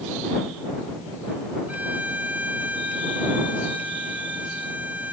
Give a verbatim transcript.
(no speech)